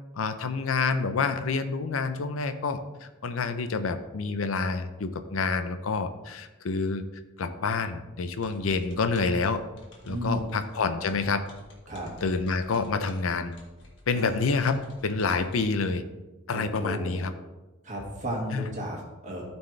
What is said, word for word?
อ่าทำงานแบบว่าเรียนรู้งานช่วงแรกก็ค่อนข้างที่จะแบบมีเวลาอยู่กับงานแล้วก็คือกลับบ้านในช่วงเย็นก็เหนื่อยแล้วแล้วก็อืมพักผ่อนใช่ไหมครับครับตื่นมาก็มาทำงานเป็นแบบนี้อะครับเป็นหลายปีเลยอะไรประโอ้มาณนี้ครับครับฟังดูจากเอ่อ